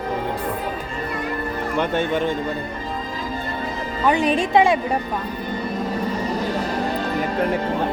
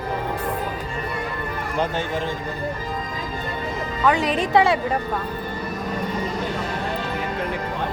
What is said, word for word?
ಅವಳು ನಡೀತಾಳೆ ಬಿಡಪ್ಪ.